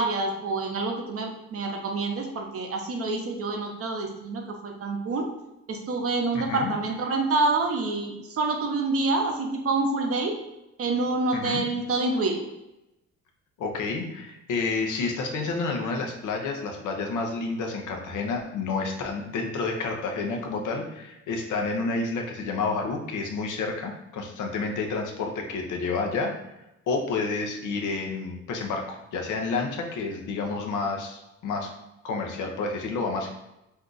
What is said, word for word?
o en algo que tú me, me recomiendes, porque así lo hice yo en otro destino que fue Cancún. Estuve en un uh-huh. departamento rentado y solo tuve un día, así tipo un full day, en un hotel uh-huh. todo incluido. Ok. Eh, si estás pensando en alguna de las playas, las playas más lindas en Cartagena no están dentro de Cartagena como tal, están en una isla que se llama Barú, que es muy cerca, constantemente hay transporte que te lleva allá, o puedes ir en, pues en barco, ya sea en lancha, que es digamos más, más comercial, por así decirlo, va más